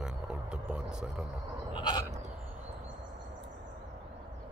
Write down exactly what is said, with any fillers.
or the buns, I don't know.